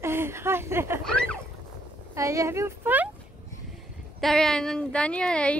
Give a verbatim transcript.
Hi there. Are you having fun? Dari and Daniel